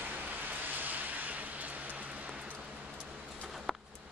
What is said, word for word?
(no speech)